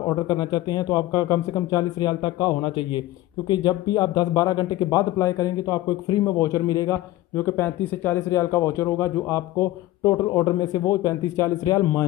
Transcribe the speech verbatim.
order करना चाहते हैं तो आपका कम से कम चालीस रियाल तक का होना चाहिए, क्योंकि जब भी आप दस बारह घंटे के बाद अप्लाई करेंगे तो आपको एक फ्री में वाउचर मिलेगा जो कि पैंतीस से चालीस रियाल का वाउचर होगा, जो आपको टोटल ऑर्डर में से वो पैंतीस चालीस रियाल